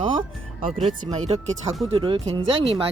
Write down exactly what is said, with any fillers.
어, 그렇지만 이렇게 자구들을 굉장히 많이